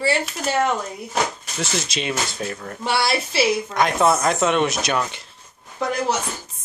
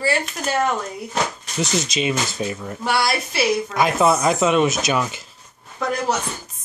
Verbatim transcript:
Grand finale. This is Jamie's favorite. My favorite. I thought I thought it was junk. But it wasn't.